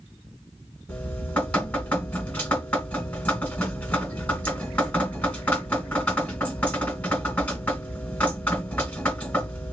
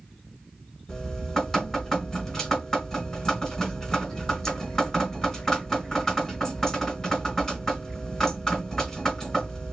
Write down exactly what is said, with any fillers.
(no speech)